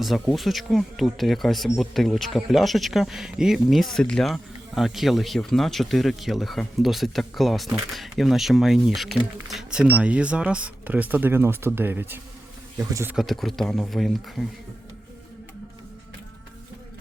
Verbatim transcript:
закусочку. Тут якась бутилочка, пляшечка і місце для келихів на чотири келиха. Досить так класно. І в нас ще має ніжки. Ціна її зараз триста дев'яносто дев'ять. Я хочу сказати, крута новинка.